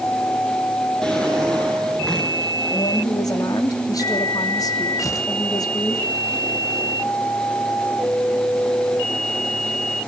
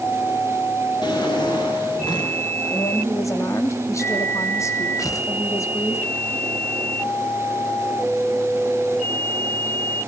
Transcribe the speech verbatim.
And when he was unarmed, he stood upon his feet, for he was bruised